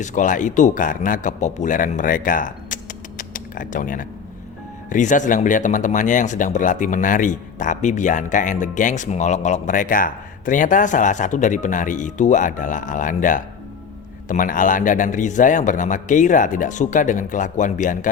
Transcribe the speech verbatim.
di sekolah itu karena kepopuleran mereka. Kacau nih anak. Riza sedang melihat teman-temannya yang sedang berlatih menari, tapi Bianca and the Gangs mengolok-olok mereka. Ternyata salah satu dari penari itu adalah Alanda. Teman Alanda dan Riza yang bernama Keira tidak suka dengan kelakuan Bianca